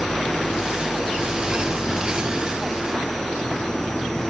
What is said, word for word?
(no speech)